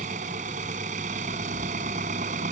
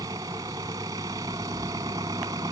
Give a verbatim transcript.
(no speech)